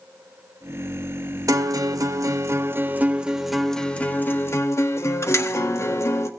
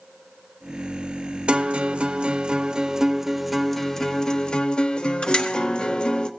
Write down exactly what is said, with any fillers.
(no speech)